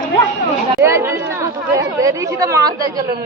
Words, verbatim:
দেখি তো মাছ দেয় চলো